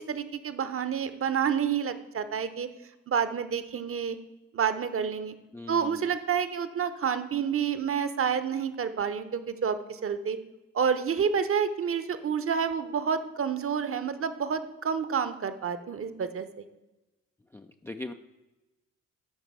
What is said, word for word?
इस तरीके के बहाने बनाने ही लग जाता है कि बाद में देखेंगे, बाद में कर लेंगे। तो मुझे हुँ। लगता है कि उतना खान-पीन भी मैं शायद नहीं कर पा रही हूँ क्योंकि जॉब के चलते। और यही वजह है कि मेरी जो ऊर्जा है वो बहुत कमज़ोर है, मतलब बहुत कम काम कर पाती हूँ इस वजह से। हुँ, देखिए